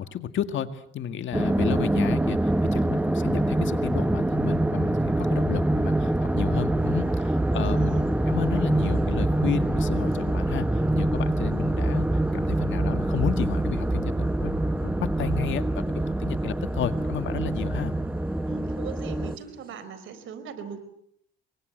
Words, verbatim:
Một chút, một chút thôi, nhưng mình nghĩ là về lâu về dài á kìa, thì chắc mình cũng sẽ nhận thấy cái sự tiến bộ của bản thân mình và mình sẽ có cái động lực để mà học nhiều hơn. Ừm, ờ, cảm ơn rất là nhiều cái lời khuyên, cái sự hỗ trợ của bạn ha. Nhờ có bạn cho nên mình đã cảm thấy phần nào đó là không muốn trì hoãn cái việc học tiếng Nhật nữa, mình bắt tay ngay á vào cái việc học tiếng Nhật ngay lập tức thôi. Cảm ơn bạn rất là nhiều ha. Ừm, không có gì, mình chúc cho bạn là sẽ sớm đạt được mục